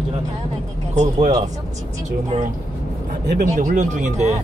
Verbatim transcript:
거기 뭐야 지금 뭐 해병대 훈련 중인데